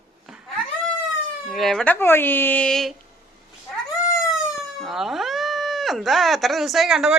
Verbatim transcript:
എവിടെ പോയി? ആ എന്താ എത്ര ദിവസമായി കണ്ട